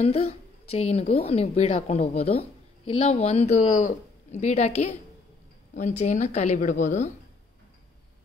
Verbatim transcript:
ಒಂದು ಚೈನ್ಗೂ ನೀವು ಬೀಡ್ ಹಾಕ್ಕೊಂಡು ಹೋಗ್ಬೋದು, ಇಲ್ಲ ಒಂದು ಬೀಡ್ ಹಾಕಿ ಒಂದು ಚೈನ್ನ ಖಾಲಿ ಬಿಡ್ಬೋದು.